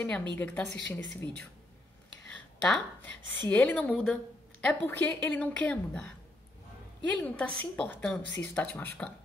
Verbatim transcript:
minha amiga que tá assistindo esse vídeo, tá? Se ele não muda, é porque ele não quer mudar. E ele não tá se importando se isso tá te machucando.